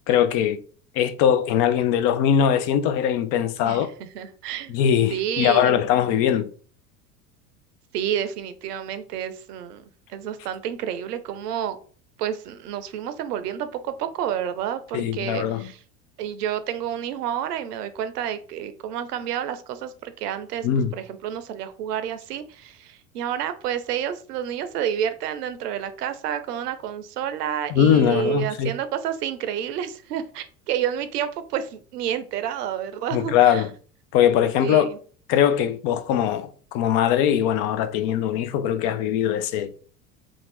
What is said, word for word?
Creo que esto en alguien de los mil novecientos era impensado y, y ahora lo Sí, estamos viviendo. sí, definitivamente es, mm, es bastante increíble cómo pues nos fuimos envolviendo poco a poco, ¿verdad? Sí, la Porque verdad. y yo tengo un hijo ahora y me doy cuenta de que cómo han cambiado las cosas porque antes, pues por Mm, ejemplo, uno salía a jugar y así, y ahora pues ellos, los niños se divierten dentro de la casa con una consola mm, la y verdad, sí. haciendo cosas increíbles que yo en mi tiempo pues ni he enterado, ¿verdad? Mm, claro. Porque, por Sí, ejemplo, creo que vos como, como madre y bueno, ahora teniendo un hijo, creo que has vivido ese